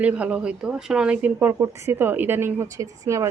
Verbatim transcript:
ভালো হইতো। আসলে অনেকদিন পর করতেছি তো, ইদানিং হচ্ছে চিচিঙ্গা